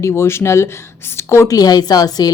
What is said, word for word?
devotional coat लिहायचा असेल